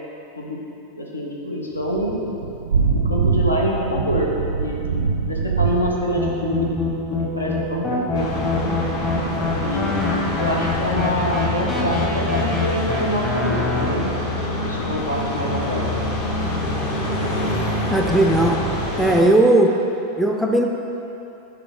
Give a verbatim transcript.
assim, tipo, eles dão um campo de live no motor. Parece que tá falando uma cena de um que parece um pouco. Ah, que legal. É, eu, eu acabei